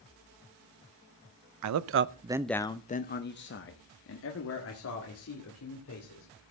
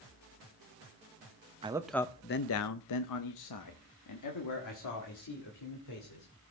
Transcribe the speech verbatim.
I looked up, then down, then on each side, and everywhere I saw a sea of human faces.